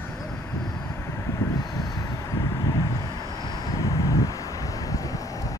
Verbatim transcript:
(no speech)